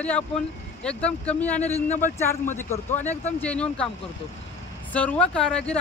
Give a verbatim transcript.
तरी आपण एकदम कमी आणि रिजनेबल चार्जमध्ये करतो आणि एकदम जेन्युइन काम करतो. सर्व कारागीर